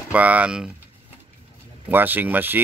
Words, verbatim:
pan washing machine.